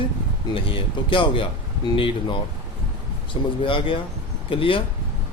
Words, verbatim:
नहीं है, तो क्या हो गया, नीड नॉट। समझ में आ गया, क्लियर।